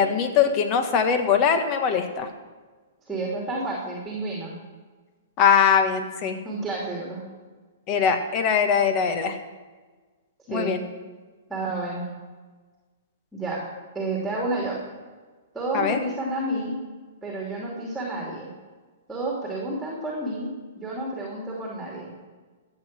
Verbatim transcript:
Admito que no saber volar me molesta. Sí, eso está fácil, pingüino. Ah, bien, sí. Un clásico. Era, era, era, era, era. Muy Sí, bien. está bueno. Ya, eh, te hago una yo. Todos A me ver. pisan a mí, pero yo no piso a nadie. Todos preguntan por mí, yo no pregunto por nadie.